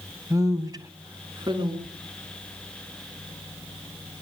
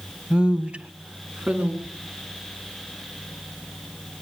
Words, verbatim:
Food. Food.